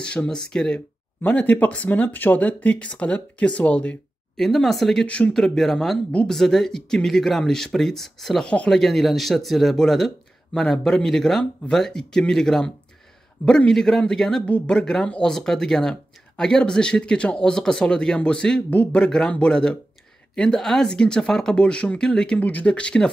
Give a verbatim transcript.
Ishimiz kerak. Mana tepa qismini pichoqda tekis qilib kesib oldik. Endi masalaga tushuntirib beraman. Bu bizada ikki milligrammlik shprits. Sizlar xohlaganinglarni ishlatsanglar bo'ladi. Mana bir milligram va ikki milligram. bir milligram degani bu bir gram oziqa degani. Agar biz shetgacha oziqa soladigan bo'lsak, bu bir gram bo'ladi. Endi ozgincha farqi bo'lishi mumkin, lekin bu juda kichkina